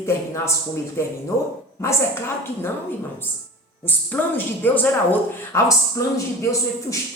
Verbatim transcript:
terminasse como ele terminou? Mas é claro que não, irmãos. Os planos de Deus eram outros. Ah, os planos de Deus foi frustrado.